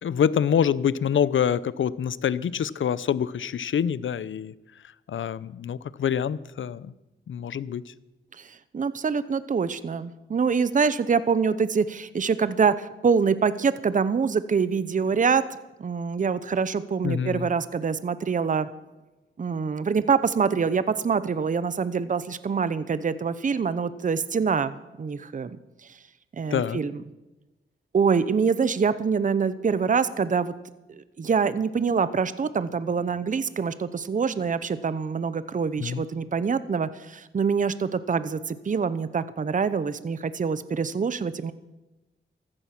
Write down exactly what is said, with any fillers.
В этом может быть много какого-то ностальгического, особых ощущений, да, и, а, ну, как вариант, а, может быть. Ну, абсолютно точно. Ну и знаешь, вот я помню вот эти еще когда полный пакет, когда музыка и видеоряд. М, я вот хорошо помню первый Мгм. раз, когда я смотрела, м, вернее, папа смотрел, я подсматривала. Я на самом деле была слишком маленькая для этого фильма, но вот, э, "Стена" у них, э, э, Так. фильм. Ой, и мне, знаешь, я помню, наверное, первый раз, когда вот, э, я не поняла, про что там, там было на английском и что-то сложное, и вообще там много крови и Мгм. чего-то непонятного, но меня что-то так зацепило, мне так понравилось, мне хотелось переслушивать, и мне